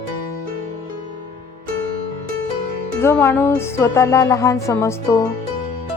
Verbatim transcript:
जो माणूस स्वतःला लहान समजतो